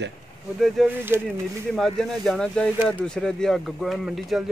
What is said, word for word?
ਉਹਦੇ 'ਚ ਵੀ ਜਿਹੜੀ ਨੀਲੀ ਦੀ ਮੱਝ ਨੇ ਜਾਣਾ ਚਾਹੀਦਾ, ਦੂਸਰੇ ਦੀ ਮੰਡੀ ਚੱਲ